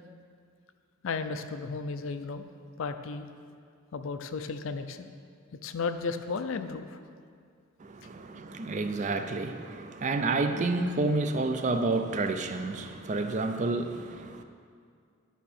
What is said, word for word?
I understood home is a you know party about social connection. It's not just wall and roof. Exactly. And I think home is also about traditions. For example,